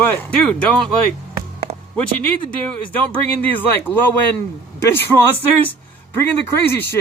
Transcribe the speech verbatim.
But dude, don't like, what you need to do is don't bring in these like low-end bitch monsters. Bring in the crazy shit.